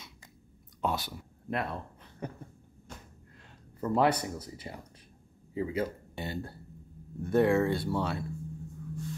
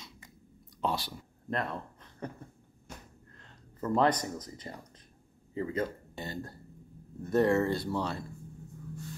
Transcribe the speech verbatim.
Awesome. Now, for my single seat challenge. Here we go. And there is mine.